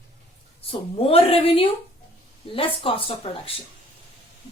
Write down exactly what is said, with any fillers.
So more revenue, less cost of production.